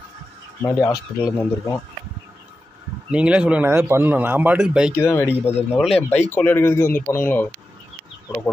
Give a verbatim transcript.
முன்னாடி ஹாஸ்பிட்டல்லேருந்து வந்திருக்கோம். நீங்களே சொல்லுங்கள், நான் எதாவது பண்ணணும். நான் பாட்டுக்கு பைக்கு தான் வேடிக்கை பார்த்துருந்தேன். என் பைக் கொள்ளை எடுக்கிறதுக்கு வந்து பண்ணுங்களோ கூட கூட